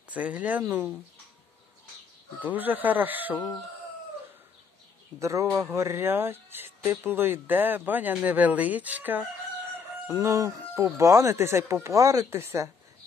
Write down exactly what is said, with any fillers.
цегляну. Дуже хорошо. Дрова горять, тепло йде, баня невеличка. Ну, побанитися й попаритися.